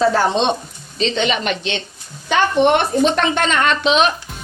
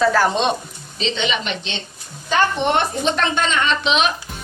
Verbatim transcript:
sa damo. Dito lang magic. Tapos, ibutang ta na ato